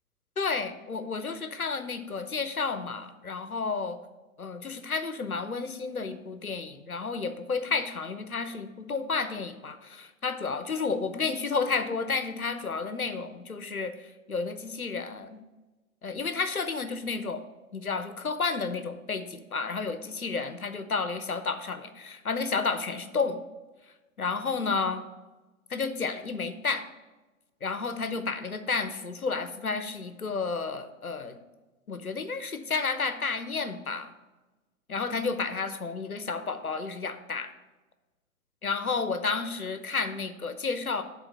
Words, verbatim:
对，我我就是看了那个介绍嘛，然后呃，就是它就是蛮温馨的一部电影，然后也不会太长，因为它是一部动画电影嘛。它主要就是我我不给你剧透太多，但是它主要的内容就是有一个机器人，呃，因为它设定的就是那种你知道就科幻的那种背景吧，然后有机器人，它就到了一个小岛上面，然后那个小岛全是动物，然后呢，它就捡了一枚蛋。然后他就把那个蛋孵出来，孵出来是一个呃，我觉得应该是加拿大大雁吧。然后他就把它从一个小宝宝一直养大。然后我当时看那个介绍。